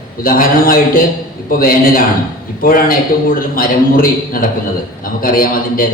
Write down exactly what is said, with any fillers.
ഉദാഹരണമായിട്ട് ഇപ്പോൾ വേനലാണ്, ഇപ്പോഴാണ് ഏറ്റവും കൂടുതൽ മരം മുറി നടക്കുന്നത്. നമുക്കറിയാം അതിൻ്റെ